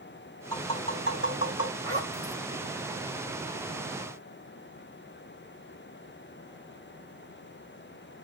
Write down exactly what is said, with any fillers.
(no speech)